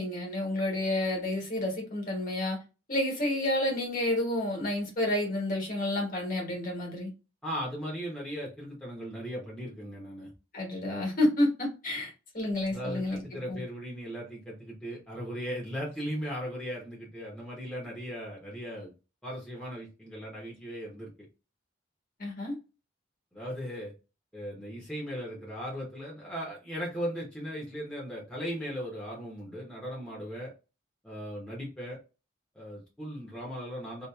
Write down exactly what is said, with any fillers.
நீங்கன்னு உங்களுடைய அந்த இசை ரசிக்கும் தன்மையா? இல்ல இசையால நீங்க எதுவும் நான் இன்ஸ்பயர் ஆயி இந்த இந்த விஷயங்கள்லாம் பண்ணேன் அப்படின்ற மாதிரி? ஆ அது மாரியும் நெறைய கிறுக்குத்தனங்கள் நெறைய பண்ணியிருக்கேங்க நானு. அடடா! சொல்லுங்களேன், அதாவது சொல்லுங்களேன் கத்துக்கிற கேட்போம். பேர் வழின்னு எல்லாத்தையும் கத்துக்கிட்டு, அரைகுறையா எல்லாத்துலயுமே அரைகுறையா இருந்துகிட்டு, அந்த மாரிலாம் நெறைய நெறைய சுவாரஸ்யமான விஷயங்கள்லாம் நகைச்சுவையா இருந்திருக்கு. ஆஹா. அதாவது அ இந்த இசை மேல இருக்கிற ஆர்வத்தில அ எனக்கு வந்து சின்ன வயசுலேருந்தே அந்த கலை மேல ஒரு ஆர்வம் உண்டு. நடனம் ஆடுவேன், அ நடிப்பேன். அ ஸ்கூல் ட்ராமாலலாம் நான் தான்